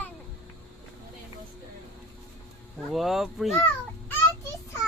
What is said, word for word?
Wow, pretty.